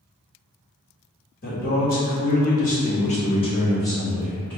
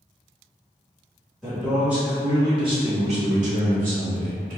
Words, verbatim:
That dogs clearly distinguish the return of somebody.